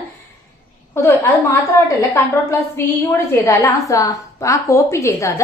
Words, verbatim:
അത് അത് മാത്രമായിട്ടല്ല, control plus V കൂടെ ചെയ്താൽ ആ ആ കോപ്പി ചെയ്താൽ